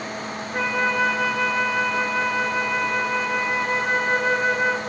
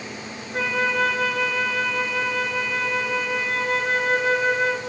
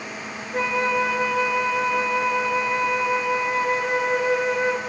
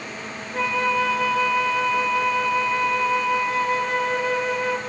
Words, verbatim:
(no speech)